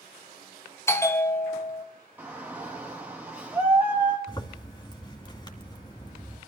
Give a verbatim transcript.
(no speech)